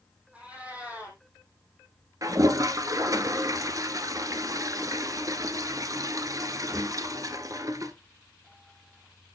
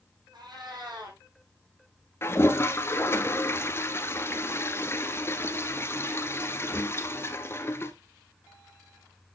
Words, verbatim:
(no speech)